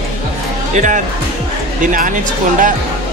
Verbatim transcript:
ఇక్కడ దీన్ని ఆనించకుండా